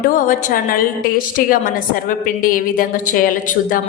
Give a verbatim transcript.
To our channel టేస్టీగా మన సర్వపిండి ఏ విధంగా చేయాలో చూద్దాం.